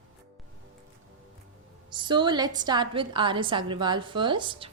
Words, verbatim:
So let's start with R S Agrawal first.